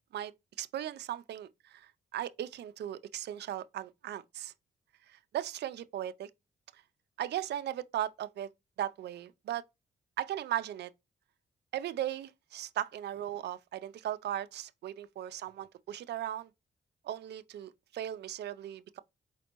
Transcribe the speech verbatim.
might experience something I akin to existential ang- angst. That's strangely poetic. I guess I never thought of it that way, but I can imagine it. Every day, stuck in a row of identical carts, waiting for someone to push it around, only to fail miserably because